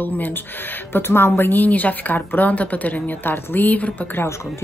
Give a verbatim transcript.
pelo menos para tomar um banhinho e já ficar pronta para ter a minha tarde livre, para criar os conteúdos.